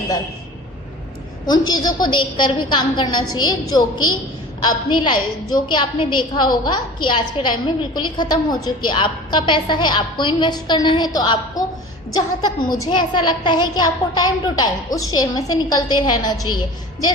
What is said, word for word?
अंदर उन चीज़ों को देखकर भी काम करना चाहिए जो कि अपनी लाइफ जो कि आपने देखा होगा कि आज के टाइम में बिल्कुल ही ख़त्म हो चुकी है। आपका पैसा है, आपको इन्वेस्ट करना है, तो आपको जहाँ तक मुझे ऐसा लगता है कि आपको टाइम टू टाइम उस शेयर में से निकलते रहना चाहिए।